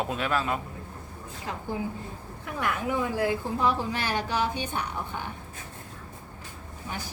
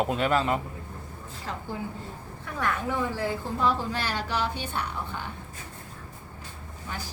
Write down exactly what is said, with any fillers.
ขอบคุณใครบ้างเนาะขอบคุณข้างหลังโน่นเลยคุณพ่อคุณแม่แล้วก็พี่สาวค่ะมา